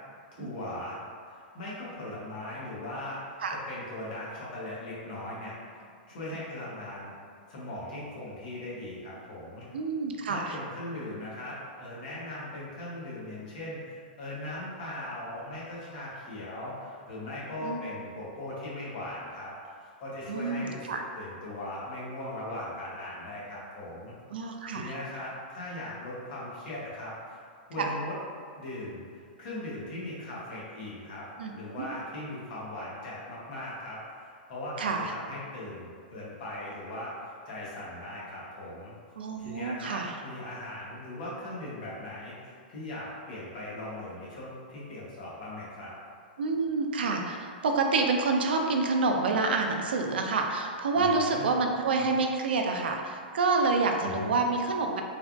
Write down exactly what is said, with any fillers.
ถั่วไม่ก็ผลไม้หรือว่าค่ะจะเป็นตัวดาร์กช็อกโกแลตเล็กน้อยเนี่ยช่วยให้พลังงานสมองที่คงที่ได้ดีครับผมอืมค่ะถ้าเป็นเครื่องดื่มนะครับเออแนะนำเป็นเครื่องดื่มอย่างเช่นเออน้ำเปล่าไม่ก็ชาเขียวหรือไม่ก็อืมเป็นโกโก้ที่ไม่หวานครับก็จะอืช่วยมให้รู้สึค่ะกตื่นตัวไม่ง่วงระหว่างการอ่านได้ครับผมอ๋อทีค่ะเนี้ยครับถ้าอยากลดความเครียดนะครับควรงค่ะดดื่มเครื่องดื่มที่มีคาเฟอีนครับอืหรือว่ามที่มีความหวานจัดมากๆครับเพราะว่าอาจจะค่ะทำให้ตื่นเกินไปหรือว่าใจสั่นได้ครับผมอ๋อทีเนี้ยครับค่ะ มีอาหารหรือว่าเครื่องดื่มแบบไหนที่อยากเปลี่ยนไปลองดื่มในช่วงที่เตรียมสอบบ้างไหมครับอืมค่ะปกติเป็นคนชอบกินขนมเวลาอ่านหนังสืออะค่ะเพราะอืว่ารู้สึกว่ามันมช่วยให้ไม่เครียดอะค่ะก็เลยอยากจะรู้ว่ามีขนม